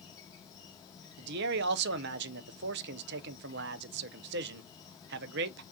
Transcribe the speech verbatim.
The Dieri also imagine that the foreskins taken from lads at circumcision have a great